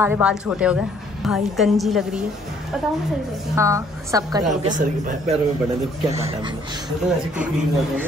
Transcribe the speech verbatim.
सारे बाल छोटे हो गए भाई, गंजी लग रही है। बताओ सही से। हाँ सब कट हो गया। सर के पैरों में बड़े, देखो क्या काटा है मैंने।